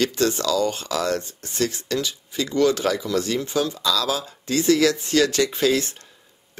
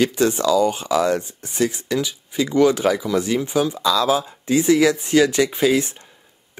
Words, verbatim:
gibt es auch als six inch Figur drei Komma fünfundsiebzig, aber diese jetzt hier, Jackface,